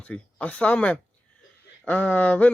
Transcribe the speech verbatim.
А саме, ви